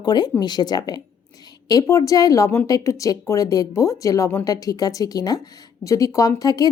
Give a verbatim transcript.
করে মিশে যাবে। এই পর্যায়ে লবণটা একটু চেক করে দেখব যে লবণটা ঠিক আছে কিনা। যদি কম থাকে